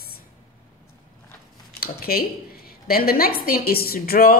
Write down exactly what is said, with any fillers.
Okay, then the next thing is to draw